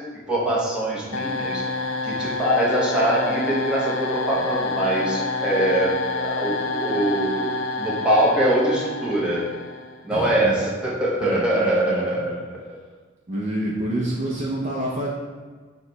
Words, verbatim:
informações minhas que te faz achar que determinação que eu estou falando, mas é, o, o, no palco é outra estrutura, não é essa. E por isso que você não está lá